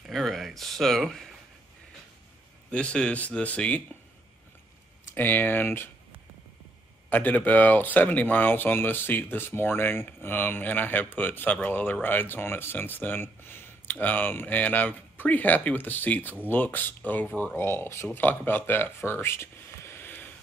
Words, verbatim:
All right, so this is the seat, and I did about seventy miles on this seat this morning, um, and I have put several other rides on it since then, um, and I'm pretty happy with the seat's looks overall, so we'll talk about that first.